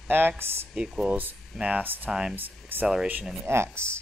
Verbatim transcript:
x equals mass times acceleration in the x.